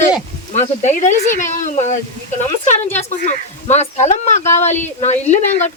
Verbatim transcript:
మాకు దయదలిసి మేము మీకు నమస్కారం చేసుకుంటున్నాం. మా స్థలం మాకు కావాలి, నా ఇల్లు మేము కట్టు